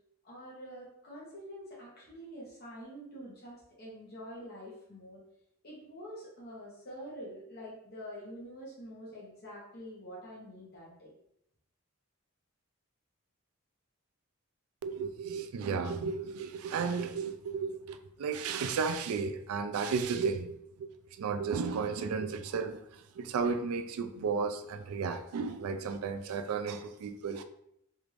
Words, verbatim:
Or uh, considerance actually a sign to just enjoy life more? It was uh, surreal, like the universe knows exactly what I need that day. Yeah, and like exactly, and that is the thing. It's not just coincidence itself, it's how it makes you pause and react. Like sometimes I run into people